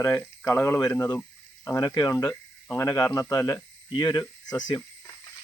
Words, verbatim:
വേറെ കളകൾ വരുന്നതും അങ്ങനെയൊക്കെയുണ്ട്. അങ്ങനെ കാരണത്താൽ ഈ ഒരു സസ്യം